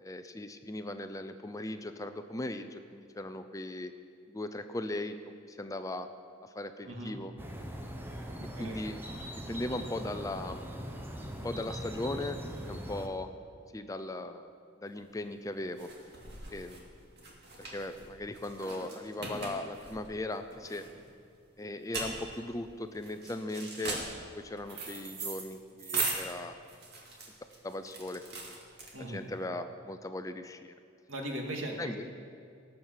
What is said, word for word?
ehm, si si finiva nel nel pomeriggio, tardo pomeriggio, e quindi c'erano quei due, tre colleghi con cui si andava a fare Mh-mh. aperitivo. E quindi dipendeva un po' dalla un po' dalla stagione e un po' sì, dal dagli impegni che avevo. Ehm, perché magari quando arrivava la la primavera, anche se, ehm, era un po' più brutto tendenzialmente, poi c'erano quei giorni in cui era spuntava il sole, quindi la gente Mh-mh. aveva molta voglia di uscire. No, dico Te invece inve